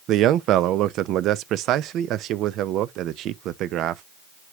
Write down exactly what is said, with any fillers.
The young fellow looked at Modeste precisely as he would have looked at a cheap lithograph.